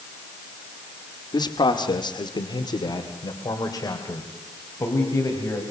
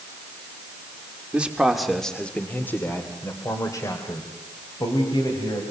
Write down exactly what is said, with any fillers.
This process has been hinted at in a former chapter, but we give it here